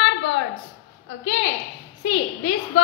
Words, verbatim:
are birds. Okay. See, this bird